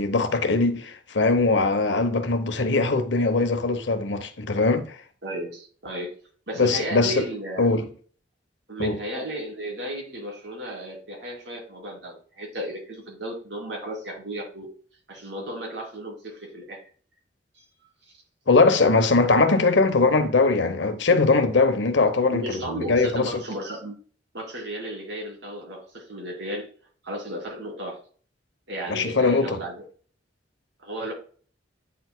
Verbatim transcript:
ضغطك عالي، فاهم، وقلبك نبضه سريع والدنيا بايظه خالص بسبب الماتش، انت فاهم. ايوه ايوه، بس بس بس متهيألي ال- اقول اقول متهيألي ان ده يدي برشلونه ارتياحيه شويه في موضوع الدوري، هيبدا يركزوا في الدوري ان هم خلاص ياخدوه ياخدوه عشان الموضوع ما يطلعش منهم صفر في الاخر. والله، بس بس ما انت عامه كده كده انت ضامن الدوري، يعني شبه ضامن الدوري، ان انت يعتبر انت مش اللي ضامنه، جاي بس انت خلاص. ماتش برشلونه، ماتش الريال اللي جاي انت لو خسرت من الريال خلاص يبقى فرق نقطه واحده، ماشي، يعني فرق آه، لو نقطه. تعادل هو